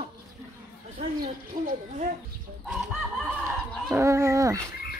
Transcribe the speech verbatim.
เออ